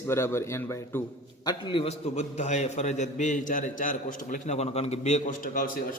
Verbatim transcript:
बराबर N by two आटली वस्तु बधाए फरजियात बे चारे चार कोष्टक लखी नाखवाना कारण के बे कोष्टक आवशे